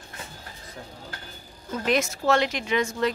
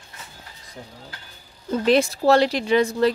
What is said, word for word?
best quality ড্রেসগুলো